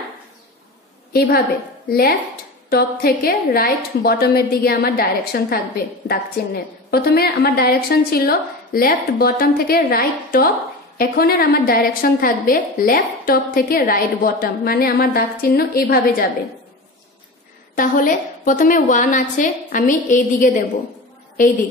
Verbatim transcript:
এইভাবে left top থেকে right বটমের দিকে আমার ডাইরেকশন থাকবে দাগ চিহ্নের। প্রথমে আমার ডাইরেকশন ছিল লেফট বটম থেকে রাইট টপ, এখনের আমার ডাইরেকশন থাকবে লেফট টপ থেকে রাইট বটম, মানে আমার দাগ চিহ্ন এইভাবে যাবে। তাহলে প্রথমে ওয়ান আছে, আমি এই দিকে দেব, এই দিকে